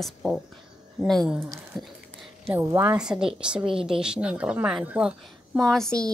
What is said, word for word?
สโปกหนึ่งหรือว่าสวีดิชหนึ่งก็ประมาณพวกมอซี